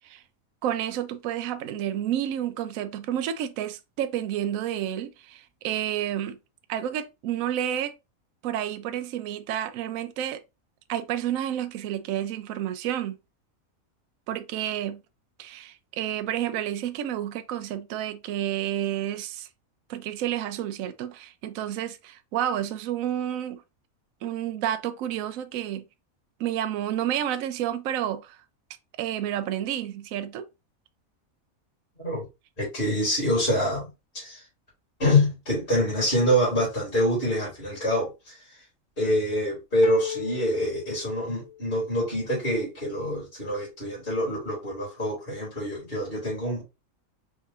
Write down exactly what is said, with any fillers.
Con eso tú puedes aprender mil y un conceptos, por mucho que estés dependiendo de él. Eh, algo que uno lee por ahí por encimita, realmente hay personas en las que se le queda esa información. Porque, eh, por ejemplo, le dices que me busque el concepto de que es, porque el cielo es azul, ¿cierto? Entonces, wow, eso es un, un dato curioso que me llamó, no me llamó la atención, pero eh, me lo aprendí, ¿cierto? Claro. Es que sí, o sea, te termina siendo ba- bastante útiles al fin y al cabo. Eh, pero sí, eh, eso no, no, no quita que, que los, si los estudiantes lo, lo, lo vuelvan flojo. Por ejemplo, yo, yo, yo tengo un,